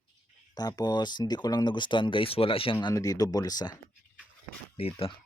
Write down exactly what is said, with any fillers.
Tapos hindi ko lang nagustuhan guys, wala siyang ano dito, bulsa dito.